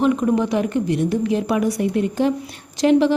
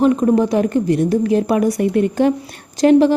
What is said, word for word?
ராகுல் குடும்பத்தாருக்கு விருந்தும் ஏற்பாடு செய்திருக்க செண்பகம்